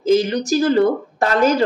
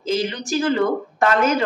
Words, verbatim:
এই লুচিগুলো তালের